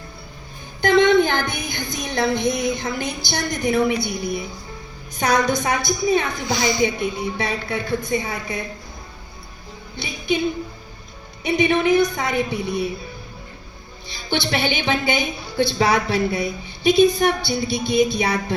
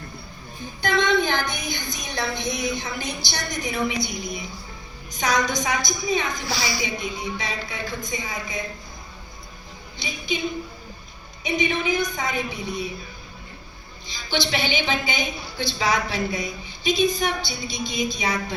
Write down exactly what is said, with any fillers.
तमाम यादें, हसीन लम्हे हमने चंद दिनों में जी लिए। साल दो साल जितने आंसू बहाए थे अकेले बैठकर खुद से हार कर, लेकिन इन दिनों ने वो सारे पी लिए। कुछ पहले बन गए, कुछ बाद बन गए, लेकिन सब जिंदगी की एक याद बन